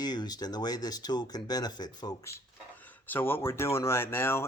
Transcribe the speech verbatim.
used and the way this tool can benefit folks. So what we're doing right now